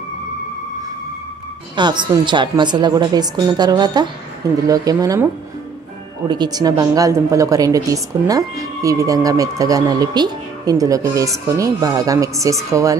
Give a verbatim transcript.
Half spoon chaat masala కూడా వేసుకున్న తర్వాత ఇందులోకి మనము ఉడికించిన బంగాళదుంపలు ఒక రెండు తీసుకున్న ఈ విధంగా మెత్తగా నలిపి ఇందులోకి వేసుకొని బాగా మిక్స్ చేసుకోవాలి.